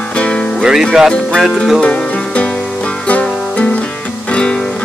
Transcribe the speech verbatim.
where you got the bread to go.